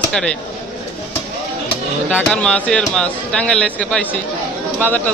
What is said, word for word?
ঢাকার মাছ, এর মাছ, টাঙ্গাইল আজকে পাইছি বাজারটা